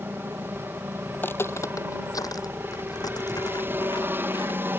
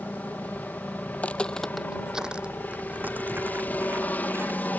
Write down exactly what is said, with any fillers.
(no speech)